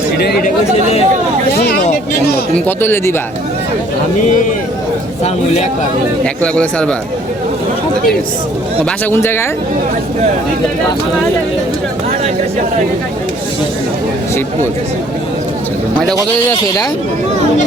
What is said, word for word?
তুমি কত হলে দিবা? আমি এক লাখ বলে সারবা। বাসা কোন জায়গায়? শিবপুর। এটা কত যাচ্ছে এটা?